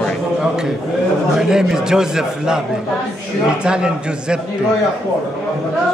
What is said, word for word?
Okay, my name is Joseph Lavi, Italian Giuseppe.